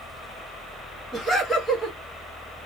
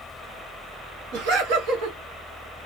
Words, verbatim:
(no speech)